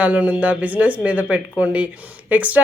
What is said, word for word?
ఉందా, బిజినెస్ మీద పెట్టుకోండి. ఎక్స్ట్రా